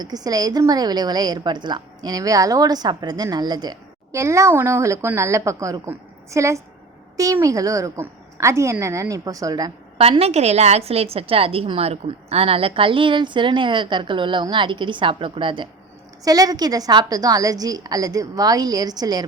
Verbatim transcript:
சில எதிர்மறை விளைவுகளை ஏற்படுத்தலாம். எனவே அளவோடு சாப்பிட்றது நல்லது. எல்லா உணவுகளுக்கும் நல்ல பக்கம் இருக்கும், சில தீமைகளும் இருக்கும். அது என்னென்னு இப்போ சொல்கிறேன். பண்ணைக்கீரையில் ஆக்சலேட் சற்று அதிகமாக இருக்கும். அதனால் கல்லீரல் சிறுநீரக கற்கள் உள்ளவங்க அடிக்கடி சாப்பிடக்கூடாது. சிலருக்கு இதை சாப்பிட்டதும் அலர்ஜி அல்லது வாயில் எரிச்சல் ஏற்படும்.